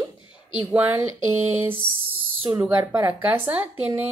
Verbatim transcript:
Igual es su lugar para casa, tiene